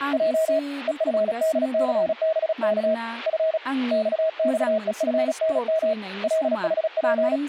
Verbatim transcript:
आं एसे दुखु मोनगासिनो दं, मानोना आंनि मोजां मोनसिन्नाय स्ट'र खुलिनायनि समा बाङाइ